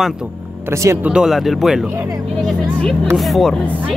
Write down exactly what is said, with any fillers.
¿Cuánto? trescientos dólares del vuelo. Un Ford.